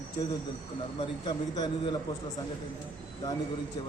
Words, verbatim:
చేతులు తెలుపుతున్నారు. మరి ఇంకా మిగతా ఎనిమిది వేల పోస్టుల సంగతి దాని గురించి